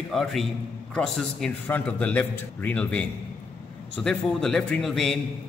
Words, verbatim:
artery crosses in front of the left renal vein. So therefore, the left renal vein